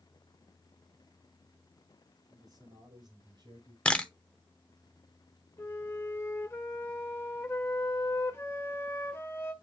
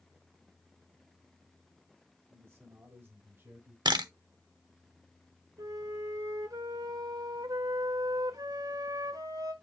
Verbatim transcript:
The sonatas and concerti.